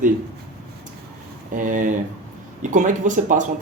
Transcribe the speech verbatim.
dele. É, e como é que você passa uma